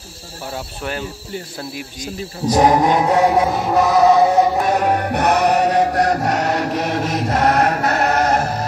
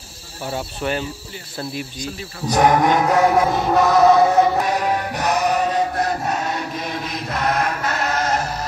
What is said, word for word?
और आप स्वयं संदीप जी